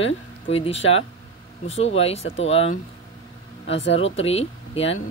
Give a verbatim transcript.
Pwede siya musubay sa tuang uh, zero three. Yan.